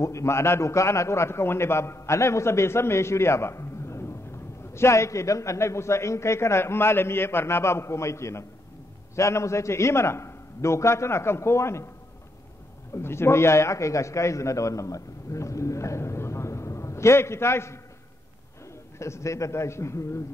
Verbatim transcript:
ma'ana doka ana dora ta kan wanne ba annabi Musa bai san me ya shirya ba sha yake dan annabi Musa in kai kana in malami yayi barna babu komai kenan sai annabi Musa ya ce yi mana doka tana kan kowa ne shi ne yaya aka yi gashi kai zina da wannan mata ke ki tashi sai ta tashi